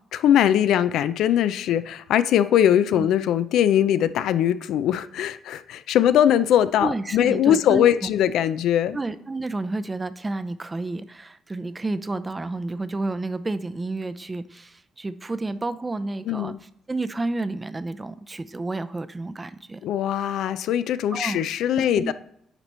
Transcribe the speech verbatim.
充满力量感，真的是，而且会有一种那种电影里的大女主，什么都能做对，到，没是的，对，就是无所那种畏惧的感觉。对，就是那种你会觉得，天呐，你可以，就是你可以做到，然后你就会就会有那个背景音乐去去铺垫，包括那个嗯。《星际穿越》里面的那种曲子，我也会有这种感觉。哇，所以这种史诗类的